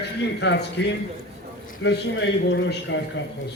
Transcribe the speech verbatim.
Ինքած կին լսում էի որոշ կարգախոս